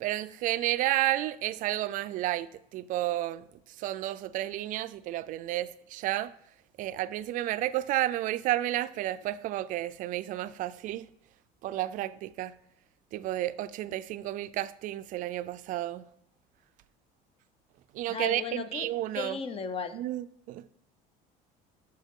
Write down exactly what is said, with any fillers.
Pero en general es algo más light, tipo son dos o tres líneas y te lo aprendés ya. Eh, al principio me recostaba memorizármelas, pero después como que se me hizo más fácil por la práctica. Tipo de ochenta y cinco mil castings el año pasado. Y no Ay, quedé bueno, en ni uno. Qué lindo igual.